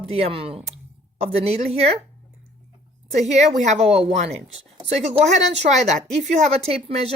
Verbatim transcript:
the um of the needle here to here, we have our one inch. So you could go ahead and try that. If you have a tape measure